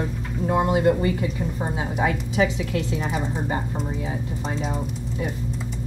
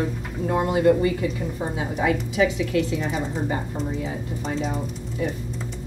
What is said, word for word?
normally, but we could confirm that. I texted Casey and I haven't heard back from her yet to find out if